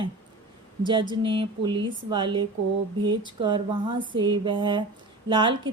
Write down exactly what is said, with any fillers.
जज ने पुलिस वाले को भेजकर वहाँ से वह लाल